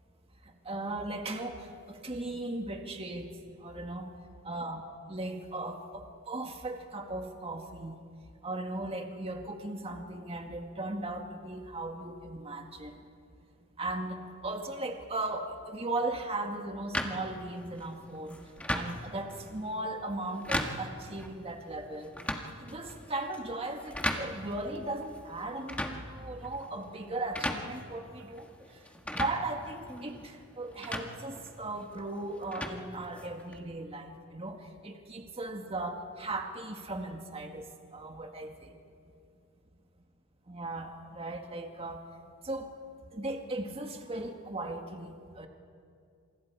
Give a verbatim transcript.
uh, like you know a clean bed sheets, or you know uh, like a, a perfect cup of coffee, or you know like you're cooking something and it turned out to be how you imagine. And also like uh, we all have this you know small games in our phone, and that small amount of achieving that level, this kind of joy is, it really doesn't add anything to you know a bigger achievement what we do, but I think it uh, helps us uh, grow uh, in our everyday life. You know, it keeps us uh, happy from inside. Is uh, what I say. Yeah, right. Like uh, so, they exist very quietly. Uh,